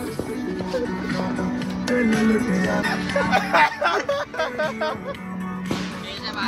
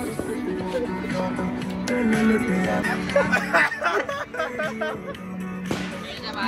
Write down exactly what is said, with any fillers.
Ini